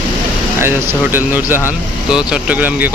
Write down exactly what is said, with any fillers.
আজ হচ্ছে হোটেল নূরজাহান। তো চট্টগ্রাম গিয়ে